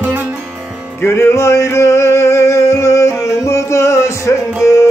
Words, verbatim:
Gönül ayrılır mı da senden?